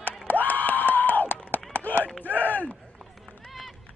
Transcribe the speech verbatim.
Good team!